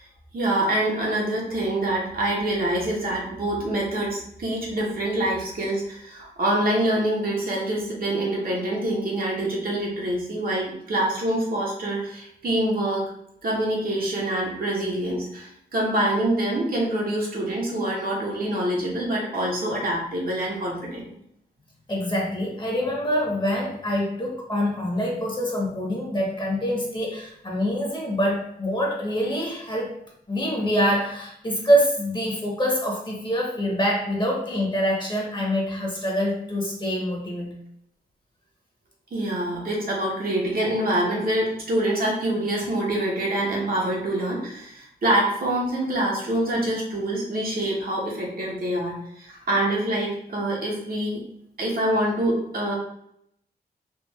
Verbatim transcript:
Yeah, and another thing that I realize is that both methods teach different life skills. Online learning builds self discipline, independent thinking, and digital literacy, while classrooms foster teamwork, communication, and resilience. Combining them can produce students who are not only knowledgeable but also adaptable and confident. Exactly. I remember when I took on online courses on coding that contains the amazing, but what really helped we we are discuss the focus of the fear feedback. Without the interaction I might have struggled to stay motivated. Yeah, it's about creating an environment where students are curious, motivated, and empowered to learn. Platforms and classrooms are just tools. We shape how effective they are. And if like uh, if we if I want to uh,